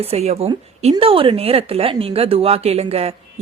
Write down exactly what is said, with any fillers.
செய்யவும் இந்த ஒரு நேரத்துல நீங்க துவா கேளுங்க.